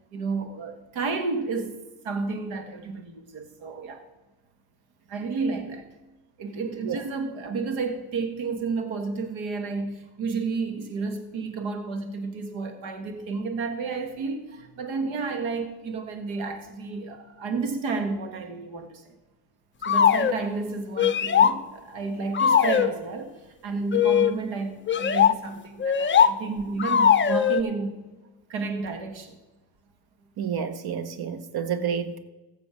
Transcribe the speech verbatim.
You know, uh, kind is something that everybody uses. So yeah, I really like that. It, it, it is a because I take things in a positive way, and I usually, you know, speak about positivities, why, why they think in that way, I feel. But then yeah, I like, you know, when they actually uh, understand what I really want to say. So that's why kindness is what, you know, I'd like to spread as well. And the compliment I, I like is something that I think, you know, working in correct direction. Yes, yes, yes. That's a great